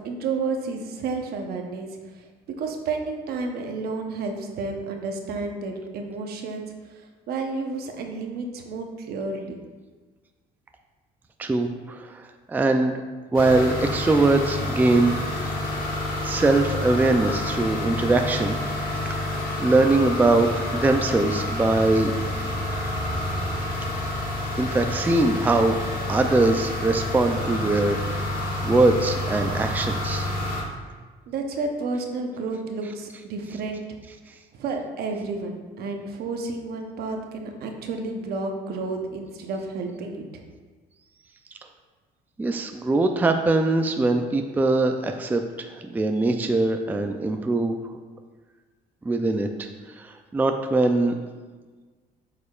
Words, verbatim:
Introverts is self awareness because spending time alone helps them understand their emotions, values, and limits more clearly. True. And while extroverts gain self awareness through interaction, learning about themselves by, in fact, seeing how others respond to their words and actions. That's why personal growth looks different for everyone, and forcing one path can actually block growth instead of helping it. Yes, growth happens when people accept their nature and improve within it, not when